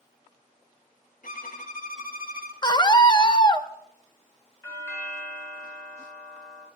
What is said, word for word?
(no speech)